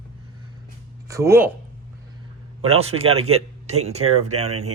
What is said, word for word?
Cool. What else we got to get taken care of down in here?